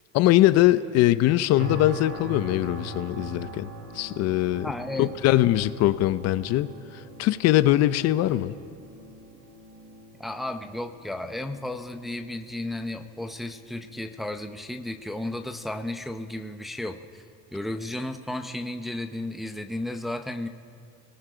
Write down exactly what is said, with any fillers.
Ama yine de e, günün sonunda ben zevk alıyorum Eurovision'u izlerken. S- Ha, E, çok evet. güzel bir müzik programı bence. Türkiye'de böyle bir şey var mı? Ya abi yok ya, en fazla diyebileceğin hani O Ses Türkiye tarzı bir şeydir ki onda da sahne şovu gibi bir şey yok. Eurovision'un son şeyini incelediğinde izlediğinde zaten